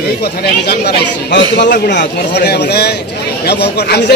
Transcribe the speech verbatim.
এই কথাটা আমি জানবার আইছি। হ্যাঁ তোমার লাগবে না, তোমার সাথে মানে ব্যবহার করে আমি